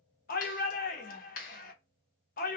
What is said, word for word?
Are you ready? Are you